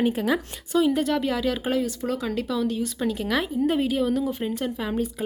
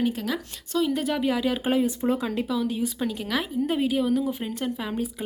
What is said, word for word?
பண்ணிக்கோங்க. ஸோ இந்த ஜாப் யார் யாருக்கெல்லாம் யூஸ்ஃபுல்லோ கண்டிப்பாக வந்து யூஸ் பண்ணிக்கோங்க. இந்த வீடியோ வந்து உங்கள் ஃப்ரெண்ட்ஸ் அண்ட் ஃபேமிலிஸ்க்கு